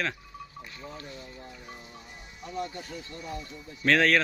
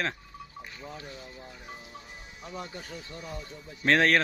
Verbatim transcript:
मेरा ये